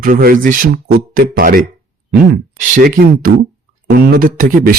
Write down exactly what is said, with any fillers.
improvisation করতে পারে হুম সে কিন্তু অন্যদের থেকে বেশি